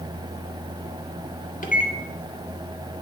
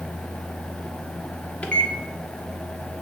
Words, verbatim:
(no speech)